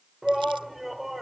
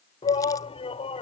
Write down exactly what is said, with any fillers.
(no speech)